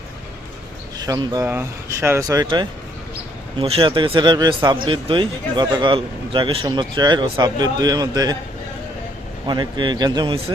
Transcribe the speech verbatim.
সন্ধ্যা সাড়ে ছয়টায় বসিয়া থেকে সেটার পেয়ে ছাব্বিশ দুই গতকাল জাগির সম্রাট চার ও ছাব্বিশ দুইয়ের মধ্যে অনেক গ্যাঞ্জাম হয়েছে।